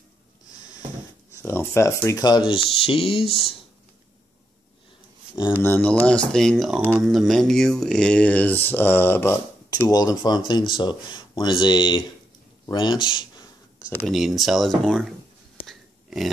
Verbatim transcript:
So fat-free cottage cheese. And then the last thing on the menu is uh, about two Walden Farm things. So one is a ranch, because I've been eating salads more.